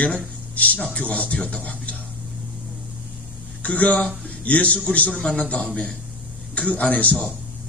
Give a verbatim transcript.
는 신학교가 되었다고 합니다. 그가 예수 그리스도를 만난 다음에 그 안에서